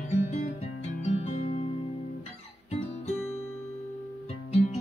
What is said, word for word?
(no speech)